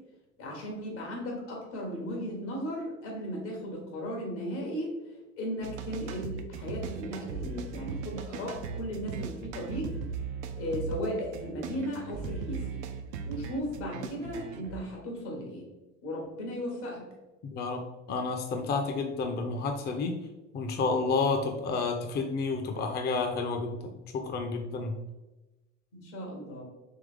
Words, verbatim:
عشان يبقى عندك أكتر من وجهة نظر قبل ما تاخد القرار النهائي إنك تنقل حياتك من ناحية الريف. يعني خد آراء كل الناس اللي في طريق آه سواء في المدينة أو في الريف، وشوف بعد كده أنت هتوصل لإيه، وربنا يوفقك. يا رب. أنا استمتعت جدا بالمحادثة دي، وإن شاء الله تبقى تفيدني وتبقى حاجة حلوة جدا. شكرا جدا. إن شاء الله.